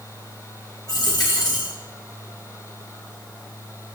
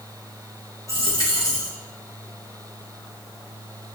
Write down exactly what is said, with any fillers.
(no speech)